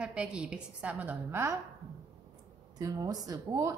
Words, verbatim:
팔 빼기 이백십삼은 얼마? 등호 쓰고